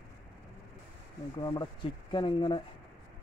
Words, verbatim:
നമുക്ക് നമ്മുടെ ചിക്കൻ ഇങ്ങനെ